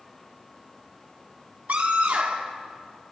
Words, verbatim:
(no speech)